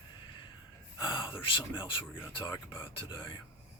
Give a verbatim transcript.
Oh, there's something else we're going to talk about today.